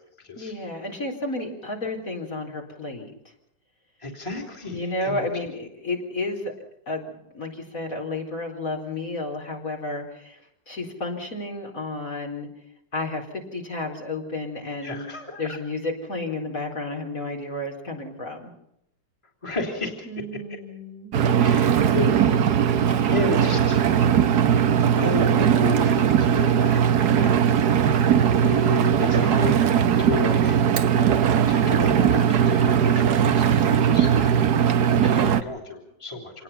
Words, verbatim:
because Yeah, and she has so many other things on her plate. You exactly, know, and I mean, i it is a like you said, a labor of love meal. However, she's functioning on, I have fifty tabs open yeah, and there's music playing in the background. I have no idea where it's coming from. right. Mm. Yeah, it's just uh, I I think it's really it's important that we do look to do that, because, you know, especially with our seniors, you know, they're going through so much